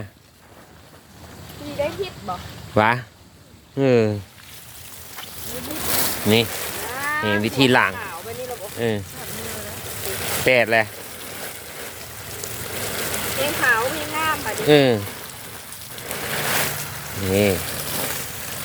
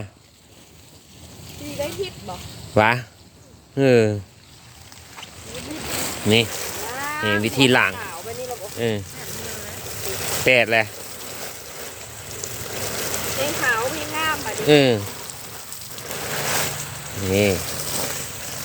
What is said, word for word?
ที่ได้คิดบ่วะเออนี่นี่วิธีล้างเออแปดเลยเป็นขาวเป็นงามแบบนี้เออนี่